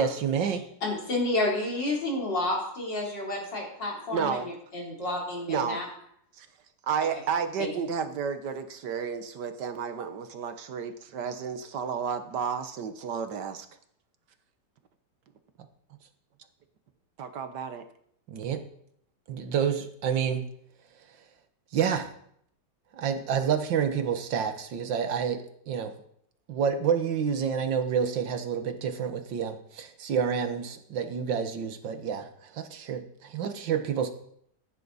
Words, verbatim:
Yes, you may. Um, Cindy, are you using Lofty as your website platform no. in, in blogging no. now? I I didn't have very good experience with them. I went with Luxury Presence, Follow Up Boss, and Flowdesk. Talk all about it. Yep. Those, I mean, yeah. I I love hearing people's stacks because I, I you know, what what are you using? And I know real estate has a little bit different with the um, C R Ms that you guys use, but yeah, I love to hear I love to hear people's